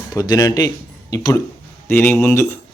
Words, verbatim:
పొద్దునంటే ఇప్పుడు దీనికి ముందు